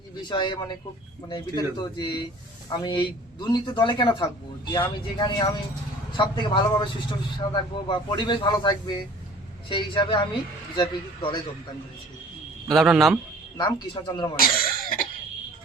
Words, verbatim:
এই বিষয়ে মানে খুব মানে বিতাড়িত যে আমি এই দুর্নীতি দলে কেন থাকবো, যে আমি যেখানে আমি সব থেকে ভালোভাবে সুষ্ঠু থাকবো বা পরিবেশ ভালো থাকবে সেই হিসাবে আমি বিজেপি দলে যোগদান করেছি। আপনার নাম? নাম কৃষ্ণচন্দ্র মন্ডল।